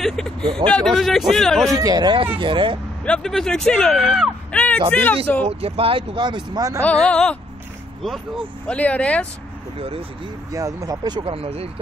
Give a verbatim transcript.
Γράφτε με στο ξύλο, ρε. Όχι και ρε, όχι και ρε. Γράφτε με στο ξύλο, ρε. Ρε, ξύλο αυτό. Και πάει, του κάνουμε στη μάνα. Πολύ ωραίος. Πολύ ωραίος εκεί. Για να δούμε, θα πέσει ο κρανός.